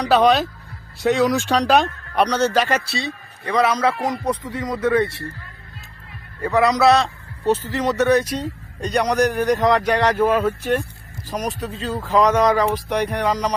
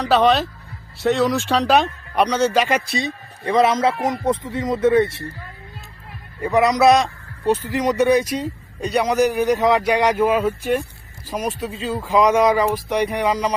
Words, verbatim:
অনুষ্ঠানটা হয় সেই অনুষ্ঠানটা আপনাদের দেখাচ্ছি। এবার আমরা কোন প্রস্তুতির মধ্যে রয়েছি এবার আমরা প্রস্তুতির মধ্যে রয়েছি এই যে আমাদের রেঁধে খাওয়ার জায়গা জোগাড় হচ্ছে, সমস্ত কিছু খাওয়া দাওয়ার ব্যবস্থা, এখানে রান্না